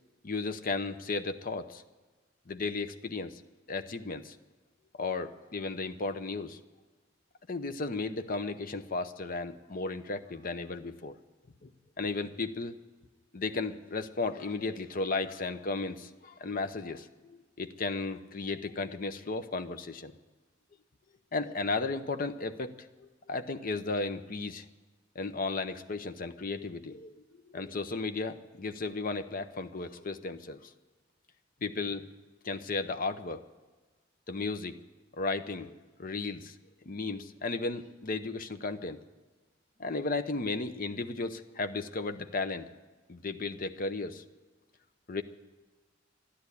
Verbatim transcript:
Users can share their thoughts, the daily experience, achievements, or even the important news. I think this has made the communication faster and more interactive than ever before. And even people, they can respond immediately through likes and comments and messages. It can create a continuous flow of conversation. And another important effect, I think, is the increase in online expressions and creativity. And social media gives everyone a platform to express themselves. People can share the artwork, the music, writing, reels, memes, and even the educational content. And even I think many individuals have discovered the talent. They build their careers. Re-